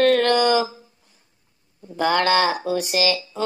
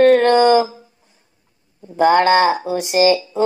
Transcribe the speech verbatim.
लो, बड़ा उसे